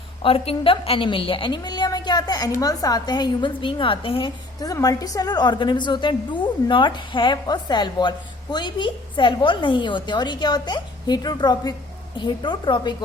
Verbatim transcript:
और kingdom Animalia. Animalia में क्या आता है, एनिमल्स आते हैं, ह्यूमंस बीइंग आते हैं, जैसे मल्टीसेलुलर ऑर्गेनिजम्स होते हैं, do not have a cell wall, कोई भी सेल वॉल नहीं होते, और ये क्या होते हैं, हेटरोट्रॉपिक हेटरोट्रॉपिक